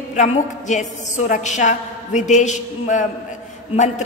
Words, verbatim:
प्रमुख जैसे सुरक्षा, विदेश मंत्री